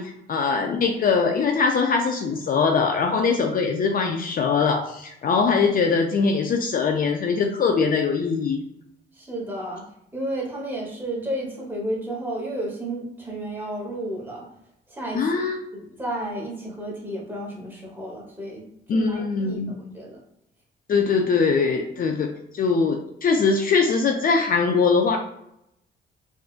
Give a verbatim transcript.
呃，那个，因为他说他是属蛇的，然后那首歌也是关于蛇的，然后他就觉得今天也是蛇年，所以就特别的有意义。是的，因为他们也是这一次回归之后，又有新成员要入伍了，下一次啊，再一起合体也不知道什么时候了，所以就蛮有意义的，我嗯，觉得。对对对对对，就确实确实是在韩国的话。